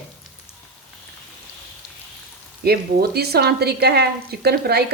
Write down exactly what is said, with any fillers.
ये बहुत ही आसान तरीका है चिकन फ्राई